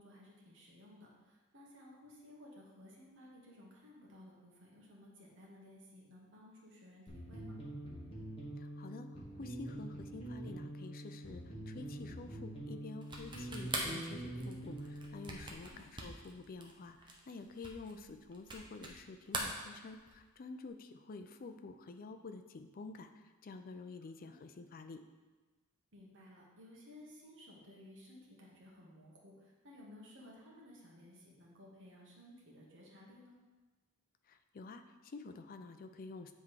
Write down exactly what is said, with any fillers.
还是挺实用的。那像呼吸或者核心发力这种看不到的部分，有什么简单的练习能帮助学员体会吗？好的，呼吸和核心发力呢，可以试试吹气收腹，一边呼气一边轻轻腹部，那用手感受腹部变化。那也可以用死虫子或者是平板支撑，专注体会腹部和腰部的紧绷感，这样更容易理解核心发力。明白了，有些新手对于身体感觉很模糊，那有没有适合他们的小练习，能够培养身体的觉察力呢？有啊，新手的话呢，就可以用